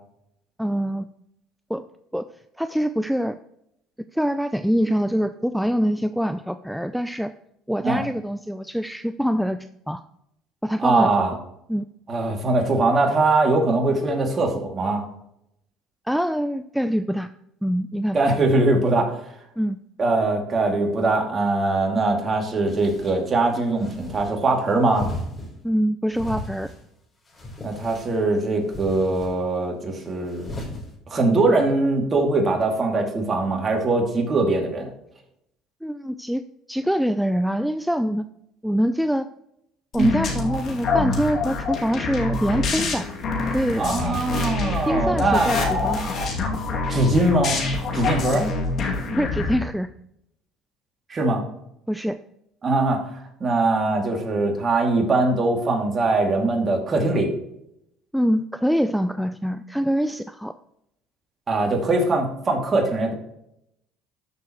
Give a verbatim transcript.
嗯，不不，它其实不是正儿八经意义上的就是厨房用的那些锅碗瓢盆儿，但是我家这个嗯东西我确实放在了厨房，把它放在了厨房。啊嗯呃，放在厨房，那它有可能会出现在厕所吗？啊，概率不大，嗯，应该不概大。率不大，嗯，呃，概率不大。呃，那它是这个家居用品，它是花盆儿吗？嗯，不是花盆儿。那它是这个，就是很多人都会把它放在厨房吗？还是说极个别的人？嗯，极极个别的人吧，因为像我们我们这个我们家房的这个饭厅儿和厨房是连通的，所以应哦，算是在厨那房里。纸巾吗？纸巾盒儿不是纸巾盒儿，是吗？不是。啊，那就是它一般都放在人们的客厅里嗯，可以放客厅儿，看个人喜好。啊，就可以放放客厅，也